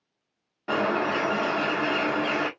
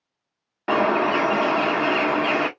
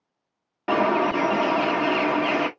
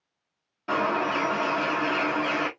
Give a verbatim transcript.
(no speech)